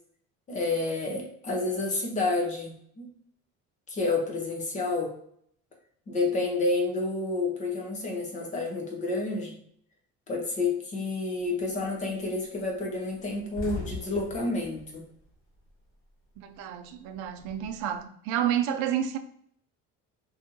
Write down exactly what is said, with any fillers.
é, às vezes a cidade, que é o presencial, dependendo, porque eu não sei, né, se é uma cidade muito grande, pode ser que o pessoal não tenha interesse porque vai perder muito tempo de deslocamento. Verdade, verdade, bem pensado. Realmente a presencial